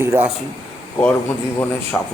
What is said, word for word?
রাশি কর্মজীবনে সাফল্য।